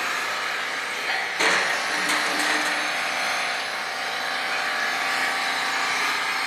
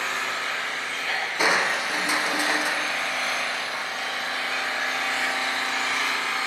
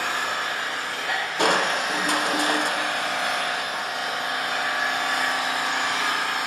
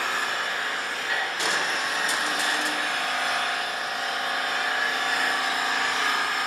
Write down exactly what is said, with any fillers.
(no speech)